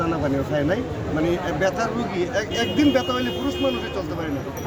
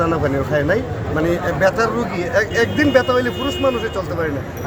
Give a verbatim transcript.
না পানি খায় নাই, মানে ব্যথার রুগী, একদিন ব্যথা হইলে পুরুষ মানুষে চলতে পারে না।